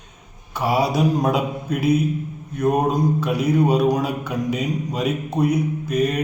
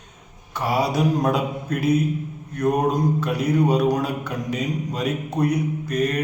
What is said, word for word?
காதன் மடப்பிடி யோடுங் களிறு வருவன கண்டேன் வரிக்குயில் பேழை